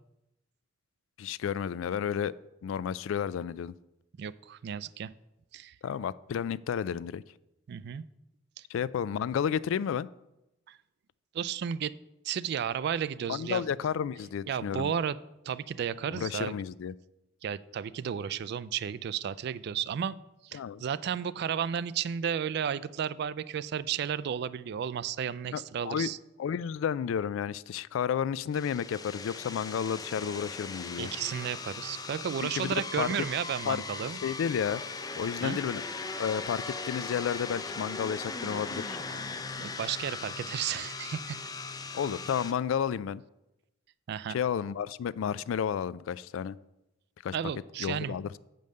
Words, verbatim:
Hiç görmedim ya. Ben öyle normal sürüyorlar zannediyordum. Yok ne yazık ki. Tamam, at planını iptal edelim direkt. Hı hı. Şey yapalım. Mangalı getireyim mi ben? Dostum getir ya, arabayla gidiyoruz Mangal ya. yakar mıyız diye Ya düşünüyorum. bu ara tabii ki de yakarız Uğraşır da. mıyız diye. Ya tabii ki de uğraşırız oğlum. Şeye gidiyoruz, tatile gidiyoruz. Ama Tamam. zaten bu karavanların içinde öyle aygıtlar, barbekü vesaire bir şeyler de olabiliyor. Olmazsa yanına Ha, ekstra O, alırız. o yüzden diyorum yani işte şu karavanın içinde mi yemek yaparız yoksa mangalla dışarıda uğraşır mıyız diye. İkisini de yaparız. Kanka uğraş Çünkü bir de olarak park, et, görmüyorum ya ben park mangalı. şey değil ya. O yüzden Hı? değil böyle e, park ettiğimiz yerlerde belki mangal yasak falan olabilir. Başka yere fark ederiz. Olur, tamam, mangal alayım ben. Şey Aha. alalım, marshma- marshmallow alalım birkaç tane. Birkaç Abi paket yolda yani alırız.